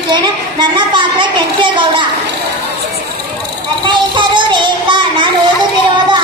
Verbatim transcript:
ನನ್ನ ಪಾತ್ರ ಕೆಂಚೇಗೌಡ. ನನ್ನ ಹೆಸರು ರೇಖಾ. ನಾನು ಓದುತ್ತಿರುವುದು